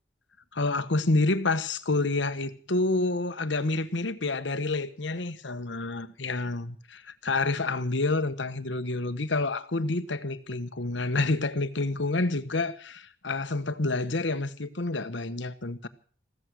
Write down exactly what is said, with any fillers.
Kalau aku sendiri pas kuliah itu agak mirip-mirip ya, ada relate-nya nih sama yang Kak Arif ambil tentang hidrogeologi. Kalau aku di teknik lingkungan, nah di teknik lingkungan juga uh, sempat belajar ya meskipun nggak banyak tentang